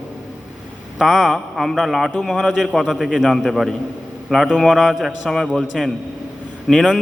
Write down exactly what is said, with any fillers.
তা আমরা লাটু মহারাজের কথা থেকে জানতে পারি। লাটু মহারাজ এক সময় বলছেন, নিরঞ্জন